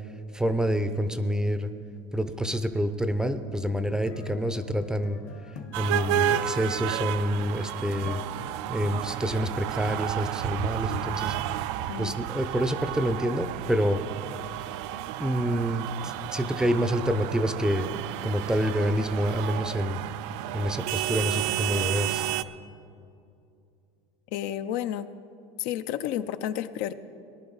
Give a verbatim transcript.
forma de consumir cosas de producto animal, pues de manera ética, ¿no? Se tratan en exceso, son este, en situaciones precarias a estos animales, entonces, pues por esa parte lo entiendo, pero mmm, siento que hay más alternativas que como tal el veganismo, al menos en, en esa postura, no sé tú cómo lo veas. Eh, bueno, sí, creo que lo importante es priorizar.